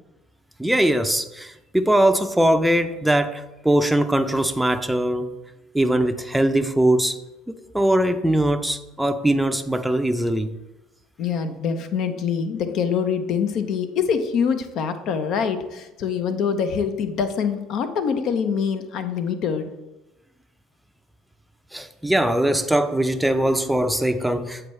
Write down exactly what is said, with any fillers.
Yeah, yes. People also forget that portion controls matter. Even with healthy foods, you can overeat nuts or peanuts butter easily. Yeah, definitely. The calorie density is a huge factor, right? So even though the healthy doesn't automatically mean unlimited. Yeah, let's talk vegetables for a second.